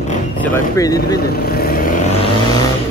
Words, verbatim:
Você vai perder de vender.